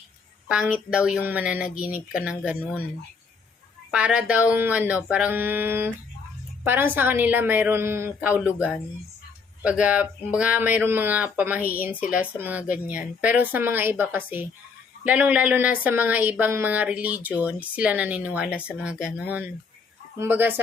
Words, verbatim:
Pangit daw yung mananaginip ka ng ganun. Para daw ano, parang parang sa kanila mayroon kaulugan. Pag uh, mga mayroong mga pamahiin sila sa mga ganyan. Pero sa mga iba kasi, lalong-lalo na sa mga ibang mga religion, sila naniniwala sa mga ganon. Kumbaga sa